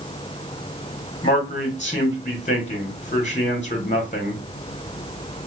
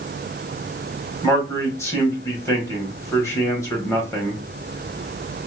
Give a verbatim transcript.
Marguerite seemed to be thinking, for she answered nothing.